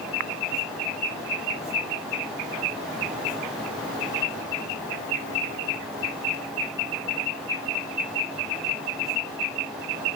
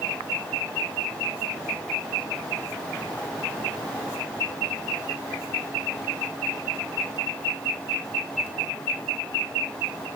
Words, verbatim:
(no speech)